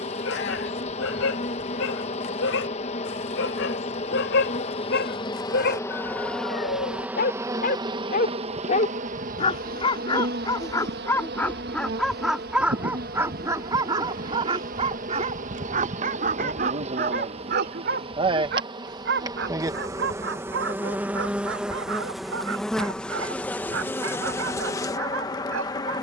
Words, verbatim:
Hi. Thank you.